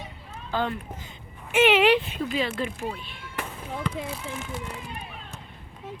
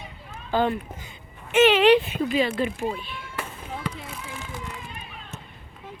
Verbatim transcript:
Um, if you be a good boy. Okay, thank you, Daddy.